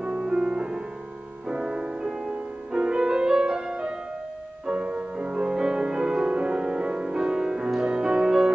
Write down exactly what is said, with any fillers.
(no speech)